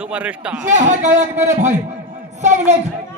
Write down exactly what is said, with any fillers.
superstar ये है गायक मेरे भाई सब लोग